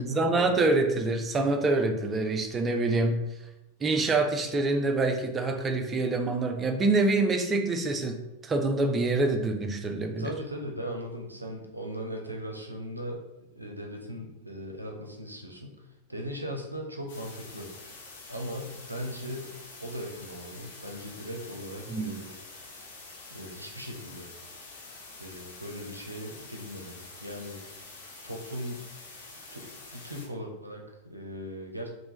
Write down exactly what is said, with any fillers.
Zanaat öğretilir, sanat öğretilir, işte ne bileyim inşaat işlerinde belki daha kalifiye elemanlar, ya bir nevi meslek lisesi tadında bir yere de Tabii dönüştürülebilir. tabii, ben anladım. Sen onların entegrasyonunda e, devletin e, el atmasını istiyorsun. Dediğin şey aslında çok mantıklı. Ama bence o da yapılmamalı. Bence direkt olarak Hmm. e, hiçbir şekilde e, böyle bir şeye girilmemeli. Yani toplum, Tü- bir Türk olarak e, gerçekten